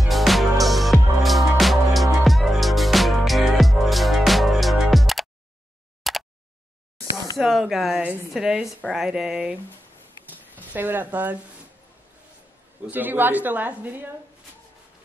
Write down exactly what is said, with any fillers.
So guys, today's Friday. Say what up, Bug. What's Did up, you watch it? The last video?